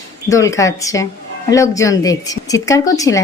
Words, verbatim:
দোল খাচ্ছে, লোকজন দেখছে। চিৎকার করছিলে?